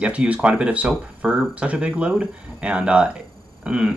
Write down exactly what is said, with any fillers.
You have to use quite a bit of soap for such a big load, and uh,